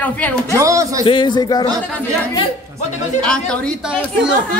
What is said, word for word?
¿Fiel usted? Yo soy... Sí, sí, claro. ¿Vos te consideras fiel? Hasta ahorita he sido fiel.